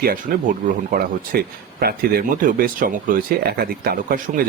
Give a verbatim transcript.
একটি আসনে ভোট গ্রহণ করা হচ্ছে। প্রার্থীদের মধ্যেও বেশ চমক রয়েছে। একাধিক তারকার সঙ্গে